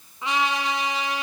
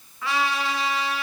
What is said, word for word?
(no speech)